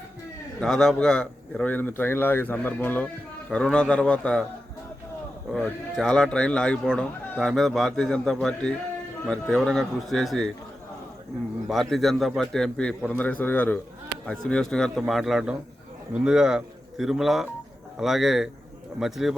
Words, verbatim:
దాదాపుగా ఇరవై ఎనిమిది ట్రైన్లు ఆగే సందర్భంలో కరోనా తర్వాత చాలా ట్రైన్లు ఆగిపోవడం, దాని మీద భారతీయ జనతా పార్టీ మరి తీవ్రంగా కృషి చేసి భారతీయ జనతా పార్టీ ఎంపీ పురంధరేశ్వరి గారు అశ్విని వైష్ణవ్ గారితో మాట్లాడడం, ముందుగా తిరుమల అలాగే మచిలీపట్నం